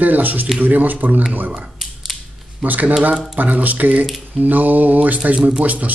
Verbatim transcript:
la sustituiremos por una nueva. Más que nada, para los que no estáis muy puestos